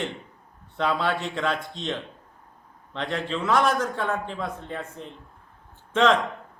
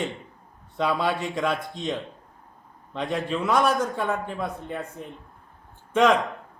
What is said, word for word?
सामाजिक राजकीय माझ्या जीवनाला जर कलाटणी बसली असेल तर